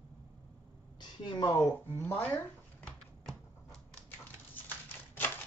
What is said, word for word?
Timo Meier.